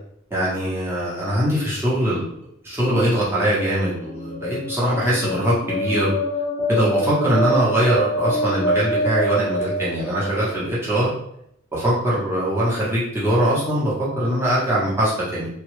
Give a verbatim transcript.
يعني أنا عندي في الشغل الشغل بقى يضغط عليّا جامد، وبقيت بصراحة باحس بإرهاق كبير وكده، وبافكّر إن أنا أغيّر أصلًا المجال بتاعي وأنقل مجال تاني، يعني أنا شغال في الHR بافكّر وأنا خرّيج تجارة أصلًا، بافكّر إن أنا أرجع المحاسبة تاني.